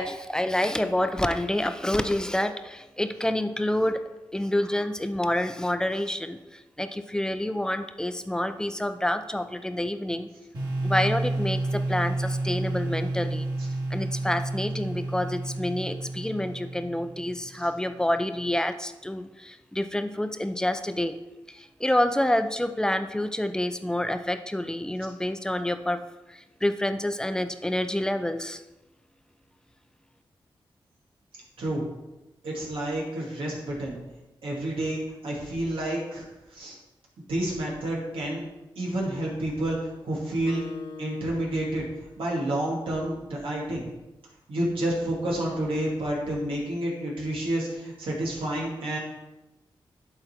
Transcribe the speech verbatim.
I like about one day approach is that it can include indulgence in modern moderation. Like if you really want a small piece of dark chocolate in the evening, why not it makes the plan sustainable mentally? And it's fascinating because it's mini experiment you can notice how your body reacts to different foods in just a day. It also helps you plan future days more effectively, you know, based on your perf- preferences and ed- energy levels. It's like a rest button. Every day I feel like this method can even help people who feel intimidated by long term dieting. You just focus on today, but uh, making it nutritious, satisfying, and